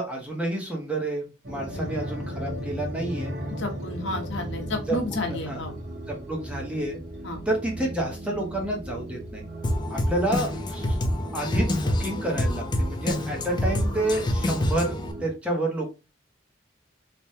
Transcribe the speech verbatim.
अजूनही सुंदर आहे. माणसाने अजून खराब केला नाहीये. जपून हां, झालंय. जपणूक जपून झालीये. हां, हो. जपणूक झालीये. हां. तर तिथे जास्त लोकांना जाऊ देत नाही. आपल्याला आधीच बुकिंग करायला लागते. म्हणजे ॲट अ टाईम ते शंभर त्याच्यावर लोक